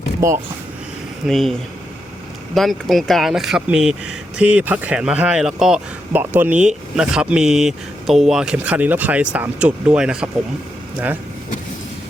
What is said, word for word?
เบาะนี่ด้านตรงกลางนะครับมีที่พักแขนมาให้แล้วก็เบาะตัวนี้นะครับมีตัวเข็มขัดนิรภัยสามจุดด้วยนะครับผมนะ